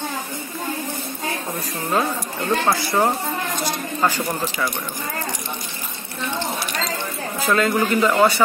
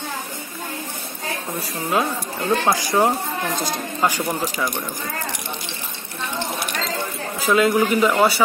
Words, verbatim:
খুবই সুন্দর। এগুলো পাঁচশো পাঁচশো পঞ্চাশ টাকা করে। আসলে এগুলো কিন্তু